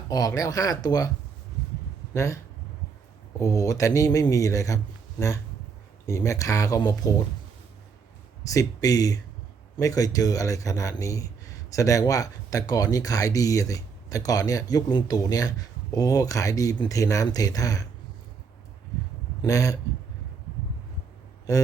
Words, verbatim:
ออกแล้วห้าตัวนะโอ้โหแต่นี่ไม่มีเลยครับนะนี่แม่ค้าก็มาโพสต์สิบปีไม่เคยเจออะไรขนาดนี้แสดงว่าแต่ก่อนนี่ขายดีสิแต่ก่อนเนี่ยยุคลุงตู่เนี่ยโอ้ขายดีเป็นเทน้ำเทท่านะฮะ